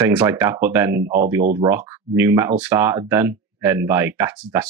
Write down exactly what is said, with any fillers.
things like that. But then all the old rock, new metal started then. And like, that's, that's